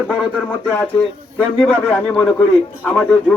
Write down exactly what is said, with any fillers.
বড়দের মধ্যে আছে তেমনি ভাবে আমি মনে করি আমাদের